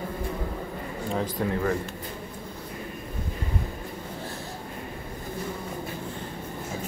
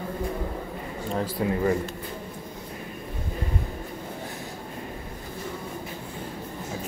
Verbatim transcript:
a este nivel.